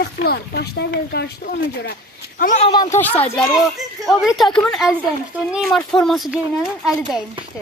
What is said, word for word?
Var. Başlar qarşıda ona görə. Amma avantaj saydılar. O o biri takımın əli dəymişdi. O Neymar forması geyinənin əli dəymişdi.